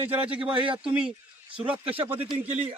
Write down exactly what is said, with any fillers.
विचारायचे की बा हे तुम्ही सुरुवात कशा पद्धतीने केली